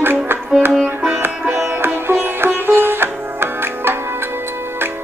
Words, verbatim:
(no speech)